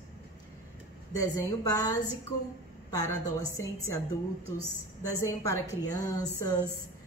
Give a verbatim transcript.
Desenho básico para adolescentes e adultos, desenho para crianças,